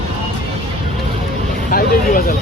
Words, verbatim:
खाई देंगे